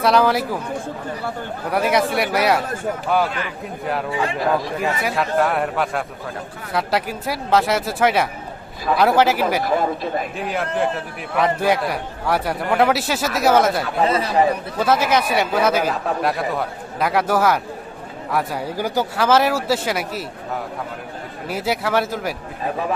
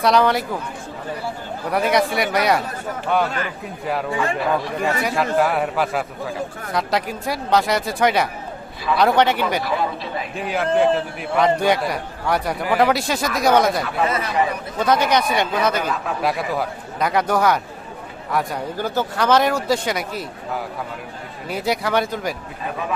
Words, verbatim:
আসসালামু আলাইকুম। কোথা থেকে আসছিলেন ভাইয়া? হ্যাঁ গরু কিনছি আর কিনছেন সাতটা এর পাশে আছে ছয়টা। সাতটা কিনছেন, বাসায় আছে ছয়টা। আরো কয়টা কিনবেন? দেখি আর দুই একটা যদি আর দুই একটা। আচ্ছা আচ্ছা, মোটামুটি শেষের দিকে বলা যায়। কোথা থেকে আসছিলেন? কোথা থেকে? ঢাকা দোহার। ঢাকা দোহার। আচ্ছা, এগুলো তো খামারের উদ্দেশ্যে নাকি? হ্যাঁ খামারের উদ্দেশ্যে। নিজে খামারে তুলবেন?